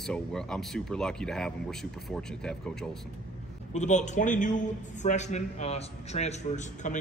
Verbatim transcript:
So we're, I'm super lucky to have him. We're super fortunate to have Coach Olson. With about twenty new freshmen uh, transfers coming